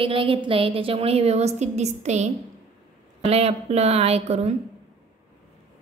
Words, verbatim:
वेगळं घेतलं आहे त्याच्यामुळे हे व्यवस्थित दिसतंय. मला आपलं आय करून